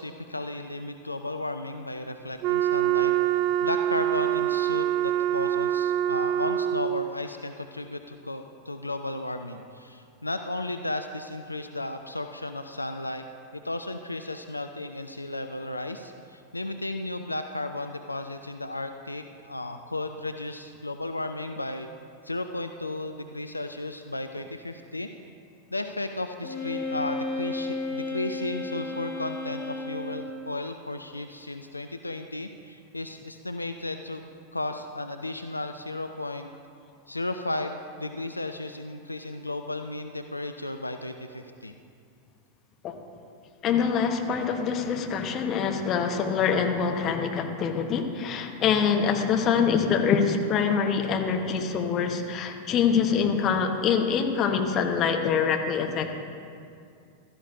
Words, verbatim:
Not only does this increase the absorption of sunlight, it also increases melting and sea level rise, limiting new black carbon deposits in the Arctic, uh, could reduce global warming by zero point two degrees Celsius by twenty fifty. The effect of this green, uh, decrease- decreasing sulfur content of fuel oil for ships since twenty twenty is estimated to cause an additional zero point zero five degrees Celsius increase in global mean temperature by twenty fifty. And the last part of this discussion is the solar and volcanic activity. And as the sun is the Earth's primary energy source, changes in, co- in incoming sunlight directly affect